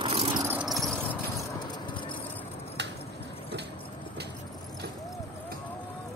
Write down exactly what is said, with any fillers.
(no speech)